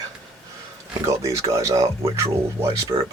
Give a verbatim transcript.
and got these guys out, which are all white spirit